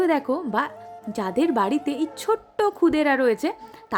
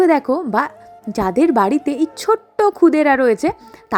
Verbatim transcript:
দেখো বা যাদের বাড়িতে এই ছোট্ট খুদেরা রয়েছে